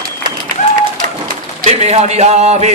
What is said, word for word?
Dimmi a di ave